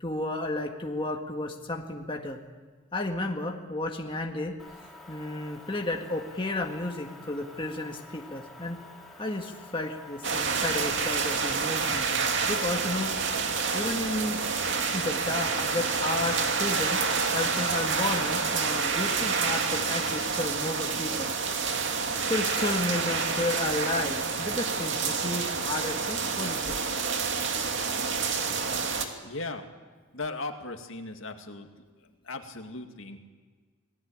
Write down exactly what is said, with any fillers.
to uh, like to work towards something better. I remember watching Andy mm, play that opera music through the prison speakers, and I just felt this incredible surge of emotion because you know even in the dark, that our prison, everything environment, uh, these things are could actually still move the people. Could still make them feel alive. That is the huge harder thing. What do you think? Yeah, that opera scene is absolutely absolutely